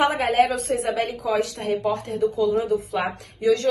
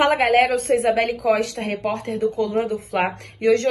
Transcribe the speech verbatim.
Fala galera, eu sou Isabelle Costa, repórter do Coluna do Fla, e hoje eu